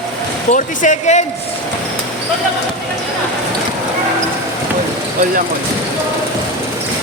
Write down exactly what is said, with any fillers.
forty seconds. All lang, all.